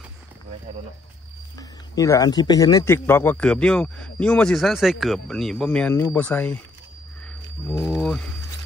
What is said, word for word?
ไม่ใช่รถเนาะนี่แหละอันที่ไปเห็นในติ๊กต็อกว่าเกือบนิ้วนิ้วมาสิใส่เกือบนี่บ่แมนนิ้วบ่ใส่โอ้ย